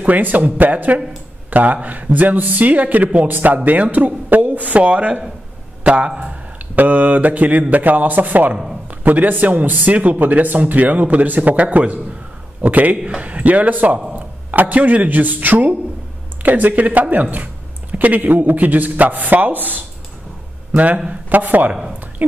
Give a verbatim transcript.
sequência, um pattern, tá? Dizendo se aquele ponto está dentro ou fora, tá? Uh, daquele, daquela nossa forma. Poderia ser um círculo, poderia ser um triângulo, poderia ser qualquer coisa, ok? E aí olha só, aqui onde ele diz true, quer dizer que ele está dentro. Aquele, o, o que diz que está false, né? Está fora.